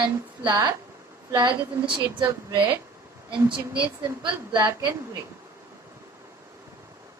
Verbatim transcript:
And flag. Flag is in the shades of red. And chimney is simple black and grey.